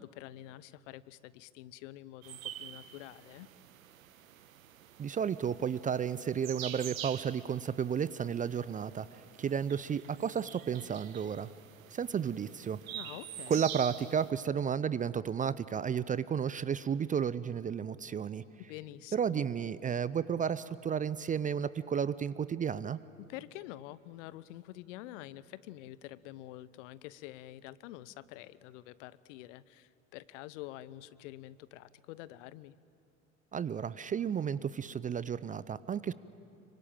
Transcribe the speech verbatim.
per allenarsi a fare questa distinzione in modo un po' più naturale? Di solito può aiutare a inserire una breve pausa di consapevolezza nella giornata, chiedendosi a cosa sto pensando ora, senza giudizio. Ah, Con la ok. pratica questa domanda diventa automatica, aiuta a riconoscere subito l'origine delle emozioni. Però Benissimo. dimmi, eh, vuoi provare a strutturare insieme una piccola routine quotidiana? Perché no? Una routine quotidiana in effetti mi aiuterebbe molto, anche se in realtà non saprei da dove partire. Per caso hai un suggerimento pratico da darmi? Allora, scegli un momento fisso della giornata, anche